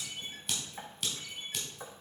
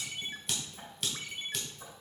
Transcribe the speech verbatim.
(no speech)